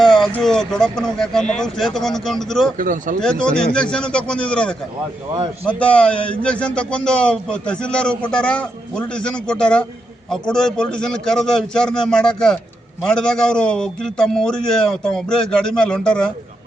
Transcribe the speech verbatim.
ಅದು ದೊಡ್ಡಪ್ಪನ ಕರ್ಕೊಂಡು stay ತಗೊಂಡ್ಕೊಂಡಿದ್ರು. Stay ತಗೊಂಡು ಇಂಜೆಕ್ಷನ್ ತಗೊಂಡಿದ್ರು. ಅದಕ್ಕೆ ಮತ್ತ ಇಂಜೆಕ್ಷನ್ ತಕೊಂಡು ತಹಸೀಲ್ದಾರ್ ಕೊಟ್ಟಾರ, ಪೊಲಿಟಿಷಿಯನ್ ಕೊಟ್ಟಾರ. ಆ ಕೊಡುವ ಪೊಲಿಟಿಷಿಯನ್ ಕರೆದ ವಿಚಾರಣೆ ಮಾಡಕ ಮಾಡಿದಾಗ ಅವರು ವಕೀಲ್ ತಮ್ಮ ಊರಿಗೆ ತಮ್ಮ ಒಬ್ಬರೇ ಗಾಡಿ ಮೇಲೆ ಹೊಂಟಾರ.